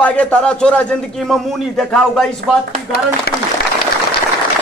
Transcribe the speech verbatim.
आगे तारा चोरा जिंदगी में मुंह नहीं देखा होगा, इस बात की गारंटी।